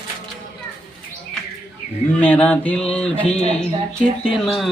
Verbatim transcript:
मेरा दिल भी कितना